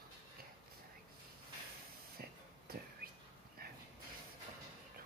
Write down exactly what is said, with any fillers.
quatre, cinq, sept, huit, neuf, dix, onze, douze.